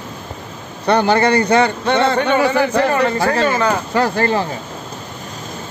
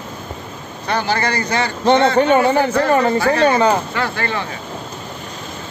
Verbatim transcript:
Sir மறக்காதீங்க sir. சைடில் வாங்க, சைடில் வாங்க சார், சைடில் வாங்க.